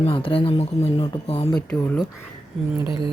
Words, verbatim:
മാത്രമേ നമുക്ക് മുന്നോട്ട് പോകാൻ പറ്റുള്ളൂ.